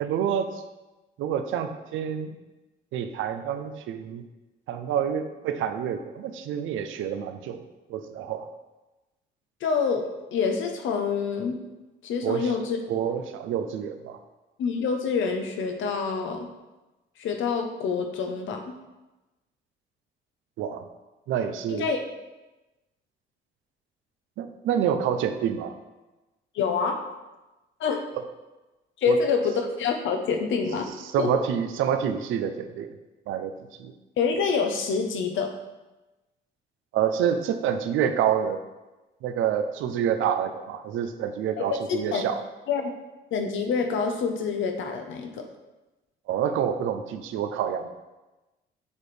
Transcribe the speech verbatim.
欸、不过如果像听你弹钢琴，弹到乐会弹乐团，那其实你也学了蛮久，说实在话。就也是从其实从幼稚国小幼稚园吧，嗯，幼稚园学到学到国中吧。哇，那也是。应该。那那你有考检定吗？有啊。嗯。学这个不都是要考检定吗？什么体什么体系的检定？哪个体系？有一个有十级的。呃，是是等级越高的。那个数字越大的那个吗？还是等级越高数字越小？等级越高数字越大的那一个。哦，那跟我不同体系，我考一样。